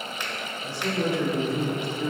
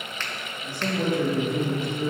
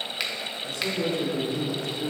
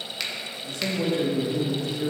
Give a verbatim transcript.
Gracias.